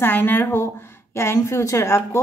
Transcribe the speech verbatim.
designer हो या in future आपको